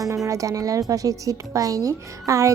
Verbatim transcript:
কারণ আমরা জানালার পাশে সিট পাইনি। আর